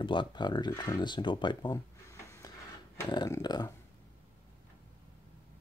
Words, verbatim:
black powder to turn this into a pipe bomb. And uh,